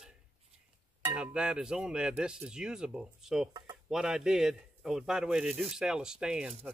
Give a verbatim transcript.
Now that is on there, this is usable. So what I did, oh, by the way, they do sell a stand, a